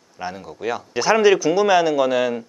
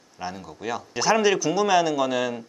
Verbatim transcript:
라는 거고요. 이제 사람들이 궁금해하는 거는